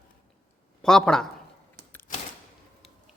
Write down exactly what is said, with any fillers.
fafda,